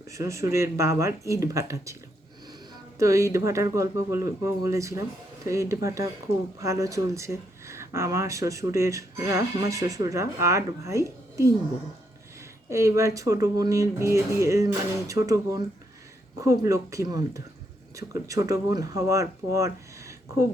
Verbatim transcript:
শ্বশুরের বাবার ইট ভাটা ছিল, তো ইট ভাটার গল্প বলেছিলাম। তো ইট ভাটা খুব ভালো চলছে। আমার শ্বশুরেররা আমার শ্বশুররা আট ভাই তিন বোন। এইবার ছোটো বোনের বিয়ে দিয়ে মানে ছোটো বোন খুব লক্ষ্মীমন্ত। ছোটো বোন হওয়ার পর খুব